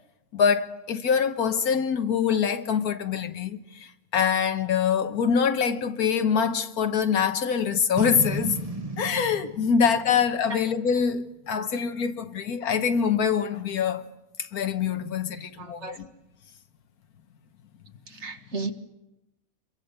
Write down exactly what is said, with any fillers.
But if you're a person who will like comfortability and uh, would not like to pay much for the natural resources that are available absolutely for free, I think Mumbai won't be a very beautiful city to move in.